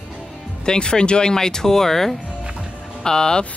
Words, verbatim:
Thanks for enjoying my tour of